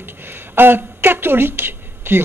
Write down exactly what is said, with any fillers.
un catholique qui